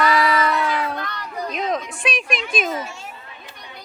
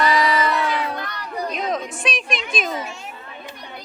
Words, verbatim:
Wow! You say thank you.